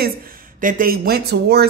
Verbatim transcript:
that they went towards